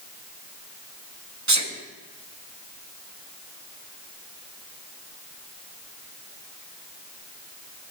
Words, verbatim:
(no speech)